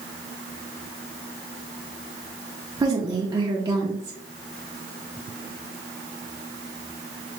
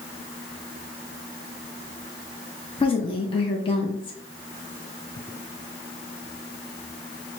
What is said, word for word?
Presently, I heard guns.